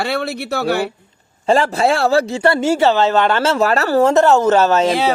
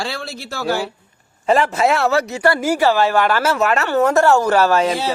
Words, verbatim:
અરે ઓલી ગીતો ગાય. અલા ભાઈ હવે ગીતા નહીં ગવાય વાડા મેં વાડા મોંદરા ઉરાવાય એમ.